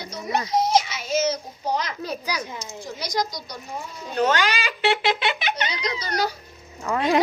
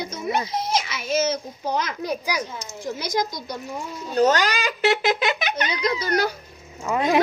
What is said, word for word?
做咩哎个包啊咩真做咩出到到咯我诶个到咯